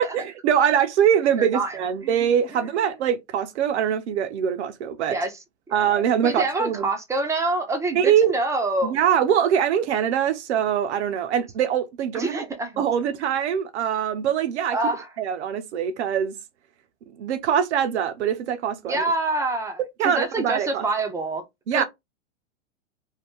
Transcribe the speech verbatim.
No, I'm actually their They're biggest not. fan. They have them at like Costco. I don't know if you go you go to Costco, but yes. Um, they have them Wait, at Costco. They have them on Costco now? Okay, they, good to know. Yeah, well, okay, I'm in Canada, so I don't know. And they all like don't have it all the time. Um, but like yeah, I keep uh, an eye out honestly, because the cost adds up. But if it's at Costco, yeah, that's like justifiable. Yeah.